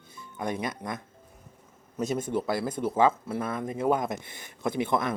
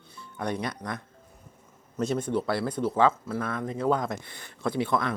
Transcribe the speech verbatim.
อะไรอย่างเงี้ยนะไม่ใช่ไม่สะดวกไปไม่สะดวกรับมันนานอะไรเงี้ยว่าไปเขาจะมีข้ออ้าง